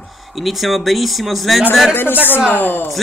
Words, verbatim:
Iniziamo benissimo. Slender. Benissimo.